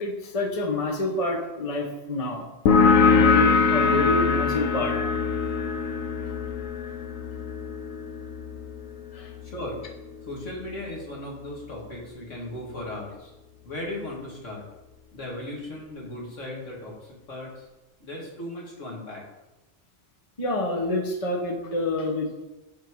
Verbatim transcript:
It's such a massive part life now. A very massive part. Sure, social media is one of those topics we can go for hours. Where do you want to start? The evolution, the good side, the toxic parts? There's too much to unpack. Yeah, let's start it uh, with